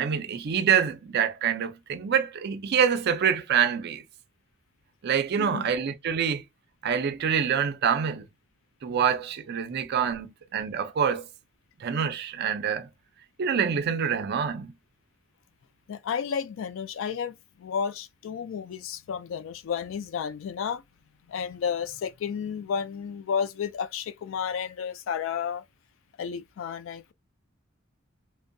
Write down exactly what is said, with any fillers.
I mean, he does that kind of thing, but he he has a separate fan base. Like, you know, I literally, I literally learned Tamil to watch Rajnikant and, of course, Dhanush and, uh, you know, like listen to Rahman. I like Dhanush. I have watched two movies from Dhanush. One is Ranjana, and the second one was with Akshay Kumar and uh, Sara Ali Khan. I